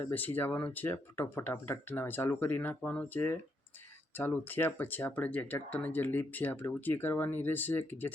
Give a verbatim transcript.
બેસી જવાનું છે। ફટોફટ આપણે ટ્રેક્ટરને હવે ચાલુ કરી નાખવાનું છે। ચાલુ થયા પછી આપણે જે ટ્રેક્ટરની જે લીપ છે આપણે ઊંચી કરવાની રહેશે કે જેથી